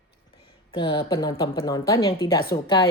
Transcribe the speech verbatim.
ke penonton-penonton yang tidak suka